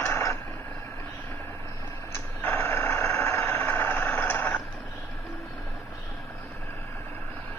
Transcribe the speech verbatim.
(no speech)